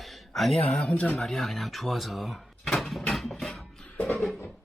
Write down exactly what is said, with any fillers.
아니야, 혼잣말이야. 그냥 좋아서.